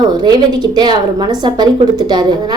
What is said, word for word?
ரேவதி கிட்ட அவர் மனசை பறி கொடுத்துட்டாரு.